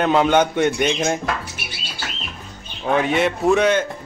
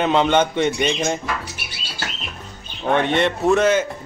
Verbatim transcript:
मामलात को ये देख रहे हैं और ये पूरे